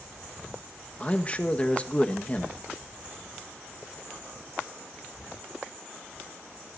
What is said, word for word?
I'm sure there is good in him.